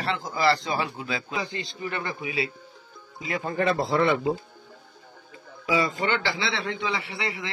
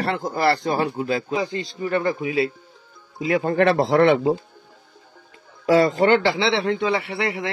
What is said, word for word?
এখন আছে এখন খুলবা আছে স্ক্রুটা আমরা খুলিলে খুলিয়ে ফাঙ্কাটা বহর লাগবো খরর ডাকনা দেখেন তো খেজাই খেজাই